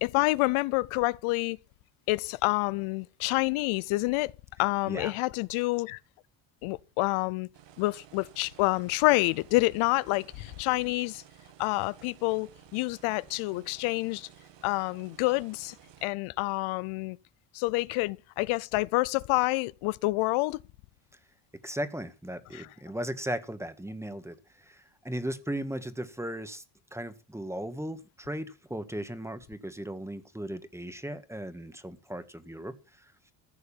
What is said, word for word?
if I remember correctly, it's um Chinese, isn't it? Um, it Yeah. had to do w- um with with ch- um trade, did it not? Like Chinese uh people use that to exchange um goods and um so they could, I guess, diversify with the world. Exactly. That it, it was exactly that. You nailed it. And it was pretty much the first kind of global trade quotation marks because it only included Asia and some parts of Europe.